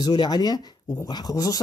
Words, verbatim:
نزولة عالية وخصوصا